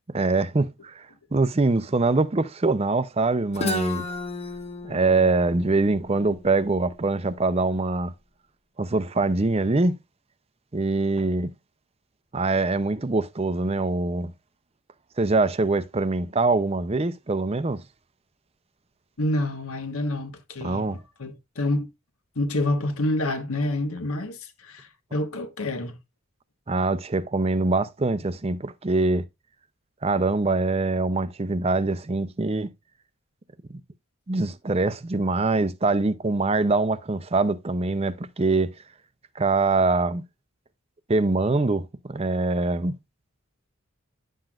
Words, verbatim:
É, assim, não sou nada profissional, sabe? Mas é, de vez em quando eu pego a prancha para dar uma, uma surfadinha ali e ah, é, é muito gostoso, né? O, você já chegou a experimentar alguma vez, pelo menos? Não, ainda não, porque Não. então, não tive a oportunidade, né? Ainda mais é o que eu quero. Ah, eu te recomendo bastante, assim, porque, caramba, é uma atividade, assim, que desestressa demais. Tá ali com o mar, dá uma cansada também, né? Porque ficar remando